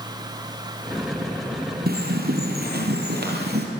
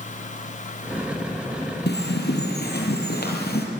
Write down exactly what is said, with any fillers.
(no speech)